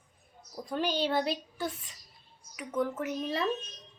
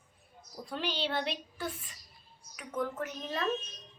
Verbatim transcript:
প্রথমে এইভাবে একটু একটু গোল করে নিলাম।